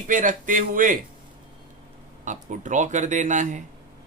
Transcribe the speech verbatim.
पे रखते हुए आपको ड्रॉ कर देना है।